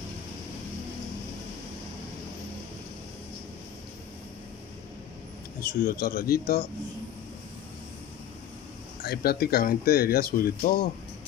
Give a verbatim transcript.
Subió otra rayita. Ahí prácticamente debería subir todo.